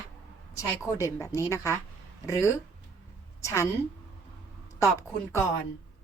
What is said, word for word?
ใช้โคเดมแบบนี้นะคะหรือฉันตอบคุณก่อน